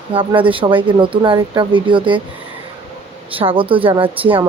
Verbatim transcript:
আপনাদের সবাইকে নতুন আরেকটা ভিডিওতে স্বাগত জানাচ্ছি।